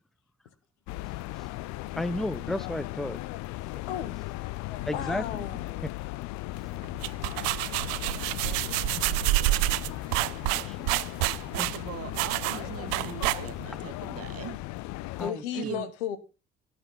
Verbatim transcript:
I know, that's what I thought. Oh, Exactly. wow. First of all, I, I need to look at my every day. So he's not tall.